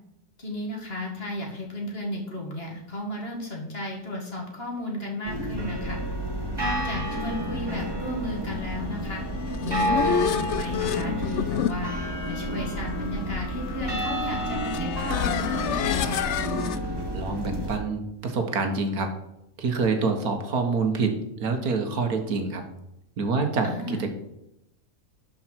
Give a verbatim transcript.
ทีนี้นะคะถ้าอยากให้เพื่อนๆในกลุ่มเนี่ยเขามาเริ่มสนใจตรวจสอบข้อมูลกันมากขึ้นนะคะนอกจากชวนคุยแบบร่วมมือกันแล้วนะคะไว้นะคะที่แบบว่ามาช่วยสร้างบรรยากาศให้เพื่อนเขาอยากจะมาใช้ข้อมูลลองแบ่งปันประสบการณ์จริงครับที่เคยตรวจสอบข้อมูลผิดแล้วเจอข้อเท็จจริงครับหรือว่าจัดกิจ